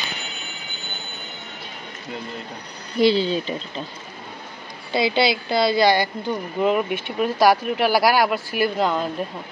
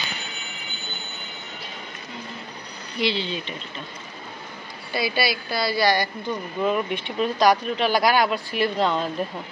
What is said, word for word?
এই যে এটা এটা এটা এটা একটা এখন তো বৃষ্টি পড়েছে, তাড়াতাড়ি ওটা লাগানো, আবার স্লিপ না দেখো।